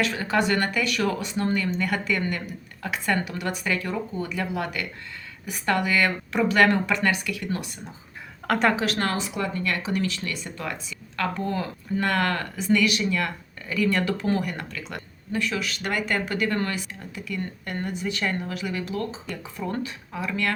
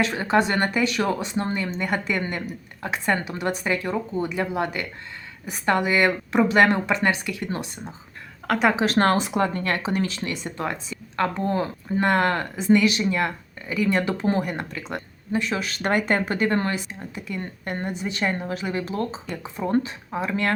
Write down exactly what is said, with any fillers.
вказує на те, що основним негативним акцентом двадцять третього року для влади стали проблеми у партнерських відносинах, а також на ускладнення економічної ситуації або на зниження рівня допомоги, наприклад. Ну що ж, давайте подивимось такий надзвичайно важливий блок, як фронт, армія.